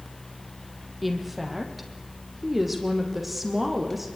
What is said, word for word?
In fact, he is one of the smallest